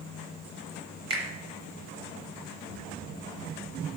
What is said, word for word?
(no speech)